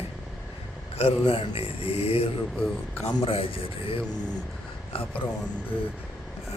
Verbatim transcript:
கருணாநிதி, காமராஜர், அப்புறம் வந்து